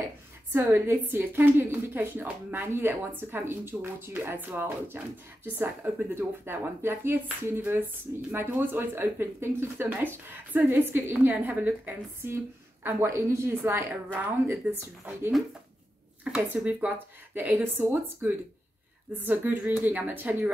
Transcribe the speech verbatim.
So let's see, it can be an indication of money that wants to come in towards you as well. Um, just like open the door for that one. Be like, yes, universe, my door is always open. Thank you so much. So let's get in here and have a look and see um, what energies lie around this reading. Okay, so we've got the Eight of Swords. Good. This is a good reading. I'm going to tell you